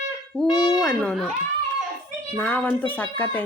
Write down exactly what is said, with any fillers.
ಹೂ ಅನ್ನೋನು. ನಾವಂತೂ ಸಖತ್